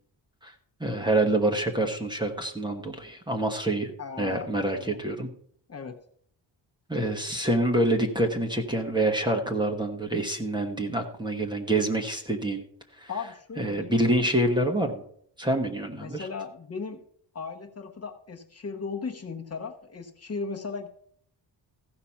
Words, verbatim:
Ee, herhalde Barış Akarsu'nun şarkısından dolayı. Amasra'yı meğer Ha, merak ediyorum. evet. Ee, senin böyle dikkatini çeken veya şarkılardan böyle esinlendiğin, aklına gelen, gezmek istediğin, Abi şöyle e, diyeyim. bildiğin şehirler var mı? Sen beni yönlendir. Mesela benim aile tarafı da Eskişehir'de olduğu için bir taraf. Eskişehir mesela